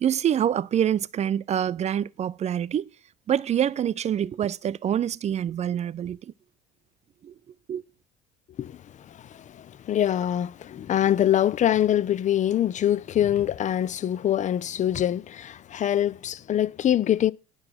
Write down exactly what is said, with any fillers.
You see how appearance grant uh, grant popularity, but real connection requires that honesty and vulnerability. Yeah, and the love triangle between Ju Kyung and Suho and Sujin helps like keep getting